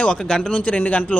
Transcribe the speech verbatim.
ఒక గంట నుంచి రెండు గంటలు